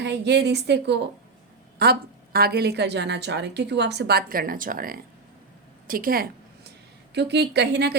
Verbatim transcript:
है ये रिश्ते को अब आगे लेकर जाना चाह रहे हैं, क्योंकि वो आपसे बात करना चाह रहे हैं, ठीक है, क्योंकि कहीं ना कहीं